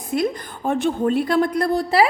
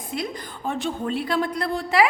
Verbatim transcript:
pencil, और जो होली का मतलब होता है